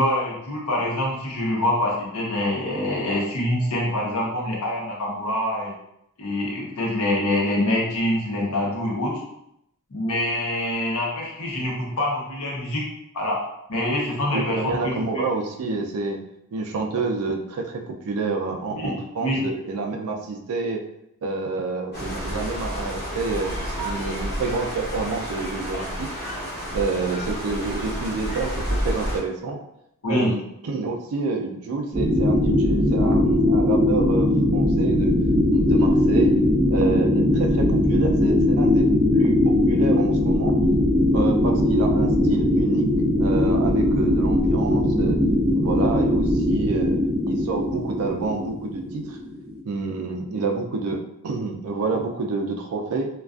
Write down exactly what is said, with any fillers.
Joule, par exemple, si je le vois passer peut-être euh, sur une scène, par exemple, comme les Aya Nakamura et, et peut-être les, les, les Mad Jeans, les Dadju et autres. Mais n'empêche que je n'écoute pas non plus leur musique. Voilà. Mais ce sont des personnes Aya que je Nakamura vais. aussi, c'est une chanteuse très très populaire en, en Oui, France. oui, Elle a même assisté, euh, elle a même fait une, une très grande performance sur les Jeux Olympiques. Euh, c'était, j'ai étudié ça, c'était très intéressant. Euh, oui. Aussi, euh, Jul, c'est c'est un D J, c'est un, un rappeur euh, français de, de Marseille, euh, très très populaire. C'est c'est l'un des plus populaires en ce moment euh, parce qu'il a un style unique euh, avec euh, de l'ambiance, euh, voilà, et aussi euh, il sort beaucoup d'albums, beaucoup de titres. Hum, il a beaucoup de, voilà, beaucoup de, de trophées.